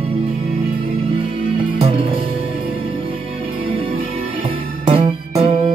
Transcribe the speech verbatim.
(no speech)